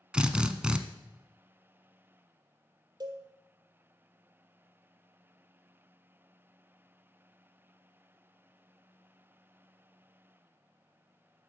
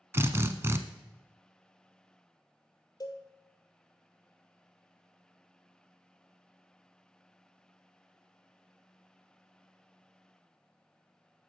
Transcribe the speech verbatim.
(no speech)